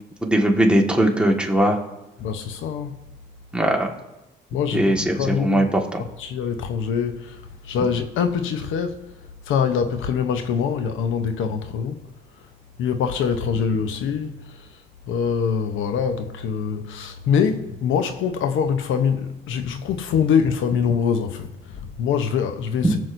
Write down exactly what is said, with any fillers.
pour développer des trucs, euh, tu vois. Bah, c'est ça, hein. Voilà. Moi, j'ai Et beaucoup c'est c'est vraiment d'amis qui sont important. partis à l'étranger. J'ai j'ai un petit frère, enfin, il a à peu près le même âge que moi, il y a un an d'écart entre nous. Il est parti à l'étranger lui aussi. Euh, voilà, donc. euh, Mais moi, je compte avoir une famille. Je, je compte fonder une famille nombreuse, en fait. Moi, je vais, je vais essayer.